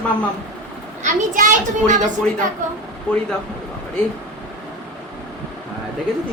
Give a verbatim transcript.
মাম্মা আমি যাই, তুমি মামার সাথে থাকো। পড়ি দাও বাবা রে। হ্যাঁ দেখে তো